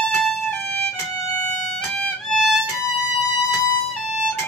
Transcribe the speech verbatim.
(no speech)